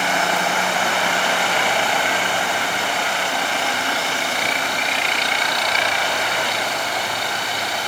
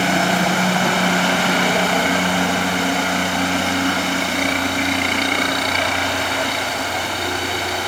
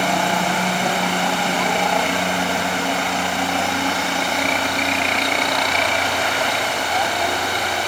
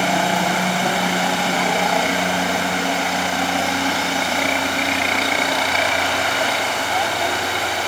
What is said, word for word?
(no speech)